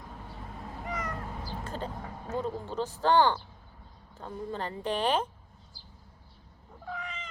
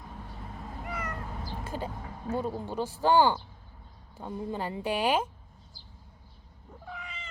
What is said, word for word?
그래, 모르고 물었어? 더 물면 안 돼.